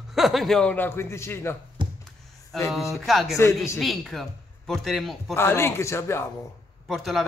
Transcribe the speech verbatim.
Ne ho una quindicina. Uh, Kagero, link porteremo. Porterò... Ah, link ce l'abbiamo. Porto la